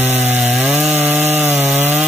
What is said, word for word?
(no speech)